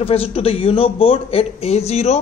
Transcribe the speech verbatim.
interface it to the U N O board at A zero